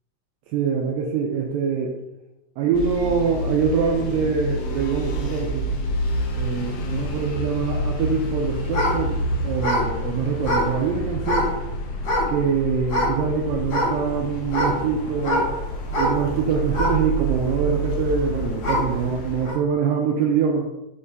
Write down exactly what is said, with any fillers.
Sí, de verdad que sí. Este, hay uno, hay otro álbum de, de Guns N' Roses, eh, no me acuerdo si se llama Appetite for Destruction o, o no recuerdo, pero hay una canción que tú sabes que cuando uno está más chico, uno escucha las canciones y como uno de repente, bueno, no, no se manejaba mucho el idioma,